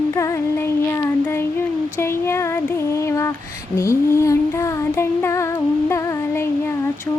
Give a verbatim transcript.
గాలయ్యా దయుంచయ్యా దేవా నీ అండా దండా ఉండాలయ్యా చూ